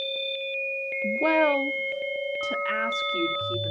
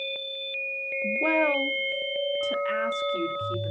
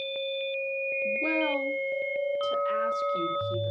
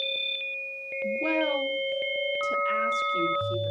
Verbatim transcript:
Well, to ask you to keep